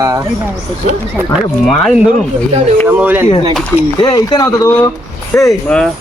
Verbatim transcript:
अरे मारीन धरून इथे नव्हता तो